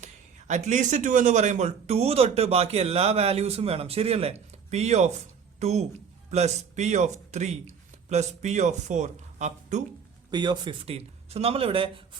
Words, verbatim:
At least two എന്ന് പറയുമ്പോൾ to തൊട്ട് ബാക്കി എല്ലാ വാല്യൂസും വേണം, ശരിയല്ലേ? P of two plus P of three plus P of four up to P of fifteen. So നമ്മളിവിടെ